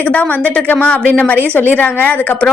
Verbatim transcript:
தான் வந்துட்டு இருக்கமா அப்படின்ற மாதிரி சொல்லிடுறாங்க. அதுக்கப்புறம்